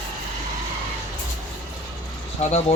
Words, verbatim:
সাদা